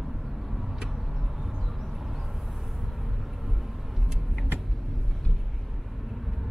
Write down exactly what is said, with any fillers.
(no speech)